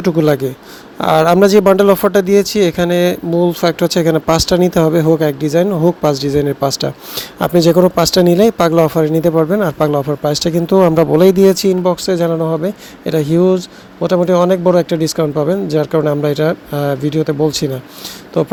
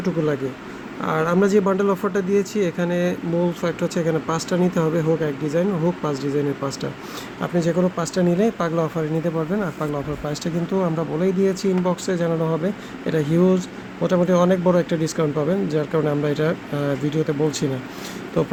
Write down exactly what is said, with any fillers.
টুকু লাগে। আর আমরা যে বান্ডেল অফারটা দিয়েছি এখানে মূল ফ্যাক্টর হচ্ছে এখানে পাঁচটা নিতে হবে, হোক এক ডিজাইন হোক পাঁচ ডিজাইনের পাঁচটা, আপনি যে কোনো পাঁচটা নিলেই পাগলা অফারে নিতে পারবেন। আর পাগলা অফার প্রাইসটা কিন্তু আমরা বলেই দিয়েছি, ইনবক্সে জানানো হবে, এটা হিউজ মোটামুটি অনেক বড় একটা ডিসকাউন্ট পাবেন, যার কারণে আমরা এটা ভিডিওতে বলছি না। তো